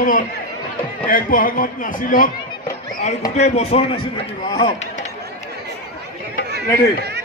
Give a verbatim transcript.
এক বহাগত নাচি লওক আৰু গোটেই বছৰ নাচি থাকিব। আহক ৰেডি।